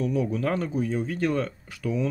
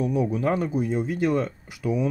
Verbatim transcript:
ногу на ногу, и я увидела, что он